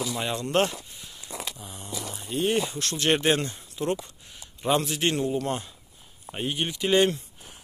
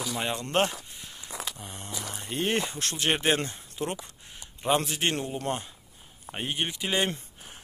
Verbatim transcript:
аягында. И ушул жерден туруп Рамзидин уулума ийгилик тилейм.